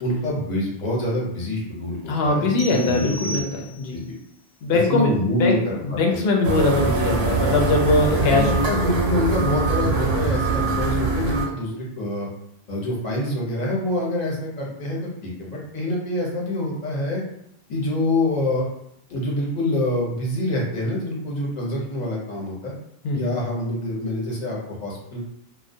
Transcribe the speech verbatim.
उनका बिज़ बहुत ज़्यादा बिज़ी शेड्यूल होता हाँ, है, बिज़ी रहता है, तो बिल्कुल वो रहता है। जी। जी, ऐसे बैंकों में में मूव नहीं बैंक कर पाते बैंक्स हैं। में भी बहुत ज़्यादा बिज़ी रहता है, मतलब जब कैश होता है तो उसमें उनका बहुत सारा घर में ऐसे एम्प्लॉइज़ होते हैं जिनको दूसरी अ अ, जो फाइल्स वगैरह है वो अगर ऐसे करते हैं तो ठीक है। बट कहीं न कहीं ऐसा भी होता है कि जो अ, जो बिल्कुल अ, बिज़ी रहते हैं ना, जिनको जो ट्रांज़ैक्शन वाला काम होता है, हुँ, या हम द मैंने जैसे आपको हॉस्पिटल